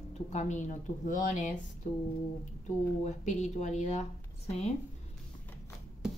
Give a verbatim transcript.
tu camino, tus dones, tu, tu espiritualidad, ¿sí?